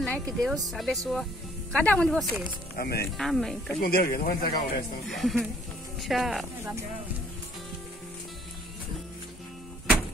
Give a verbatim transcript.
Né? Que Deus abençoe cada um de vocês. Amém. Amém. Fica com Deus, gente. Vamos entregar o resto. Tchau.